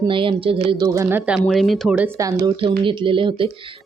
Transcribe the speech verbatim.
नाही आमच्या घरी दोघांना, त्यामुळे मी थोडेच तांदूळ ठेवून घेतलेले होते